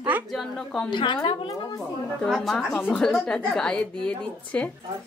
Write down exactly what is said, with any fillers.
শীতের জন্য কম্বল তো মা কম্বলটা গায়ে দিয়ে দিচ্ছে।